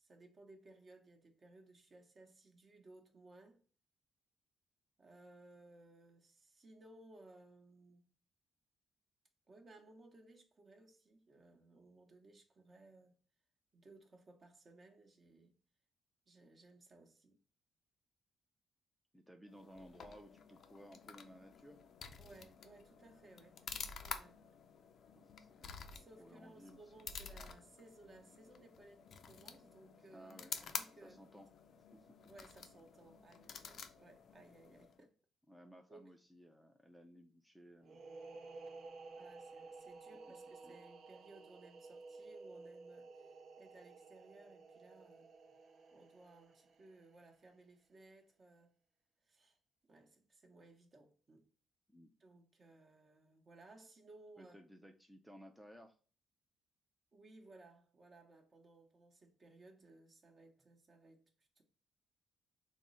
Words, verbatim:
Ça dépend des périodes. Il y a des périodes où je suis assez assidue, d'autres moins. Euh, sinon, euh, ouais, ben à un moment donné, je courais aussi. Euh, à un moment donné, je courais euh, deux ou trois fois par semaine. J'ai, j'ai- j'aime ça aussi. Et t'habites dans un endroit où tu peux courir un peu dans la nature? Ouais, ouais, tout à fait, ouais. Ouais. Sauf Pour le que là, en ce remplir aussi. moment, c'est la saison, la saison des pollennes qui commence, donc euh, Ah ouais, vu ça que, s'entend. ouais, ça s'entend. Aïe, ouais, aïe, aïe, aïe. Ouais, ma femme Donc, aussi, euh, elle a le nez bouché. euh. ah, c'est c'est dur parce que c'est une période où on aime sortir, où on aime euh, être à l'extérieur, et puis là, euh, on doit un petit peu, euh, voilà, fermer les fenêtres. euh, ouais, c'est c'est moins évident. Mm. Mm. Donc, euh, voilà. Sinon, euh, Peut-être des activités en intérieur? oui, voilà, voilà, ben, pendant, pendant cette période, euh, ça va être, ça va être plutôt,